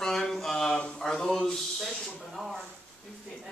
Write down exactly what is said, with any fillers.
Prime, um, are those? Especially with Bernard.